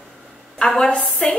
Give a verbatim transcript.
Agora, sem